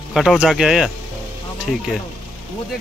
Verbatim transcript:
Cut off जाके आया, ठीक है।